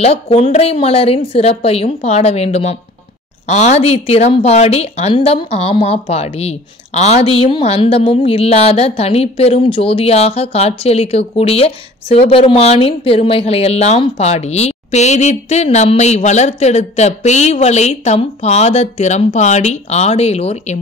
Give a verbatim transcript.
கொன்றை மலரின் சிறப்பையும் பாட வேண்டுமாம். ஆதி திறம்பாடி அந்தம் ஆமா பாடி. ஆதியும் அந்தமும் இல்லாத தனிப்பெரும் ஜோதியாக காட்சியளிக்கக்கூடிய சிவபெருமானின் பெருமைகளையெல்லாம் பாடி பேதித்து நம்மை வளர்த்தெடுத்த பெய்வளை தம் பாத திறம்பாடி ஆடேலோர் எம்